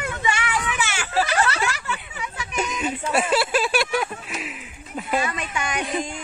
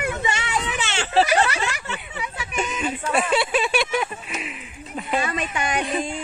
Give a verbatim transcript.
May tali.